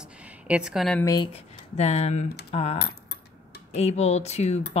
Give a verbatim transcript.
It's going to make them uh, able to